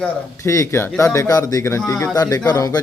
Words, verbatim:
ਠੀਕ ਹੈ, ਤੁਹਾਡੇ ਘਰ ਦੀ ਗਾਰੰਟੀ ਕਿ ਤੁਹਾਡੇ ਘਰੋਂ ਕੋਈ